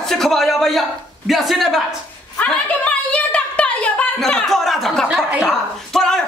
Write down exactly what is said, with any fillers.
सिखवाया भैया ब्यासी ने बात अरे के माइया डॉक्टर ये बार का तोरा था का तोरा